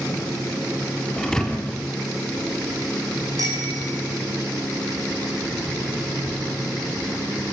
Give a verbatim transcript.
(no speech)